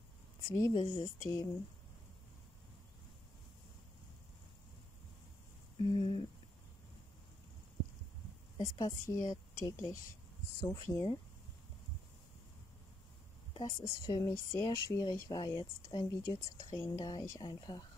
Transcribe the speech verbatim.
Zwiebelsystem. Es passiert täglich so viel, dass es für mich sehr schwierig war, jetzt ein Video zu drehen, da ich einfach